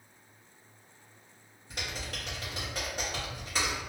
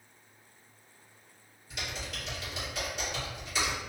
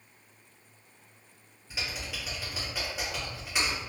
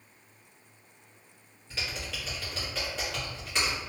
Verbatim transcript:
(no speech)